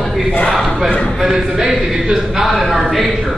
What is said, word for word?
But, but it's amazing. It's just not in our nature.